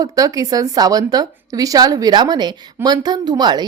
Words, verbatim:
फक्त किसन सावंत, विशाल विरामने, मंथन धुमाळ